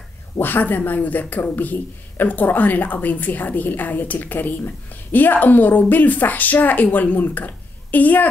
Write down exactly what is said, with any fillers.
وهذا ما يذكر به القرآن العظيم في هذه الآية الكريمة، يأمر بالفحشاء والمنكر. إياك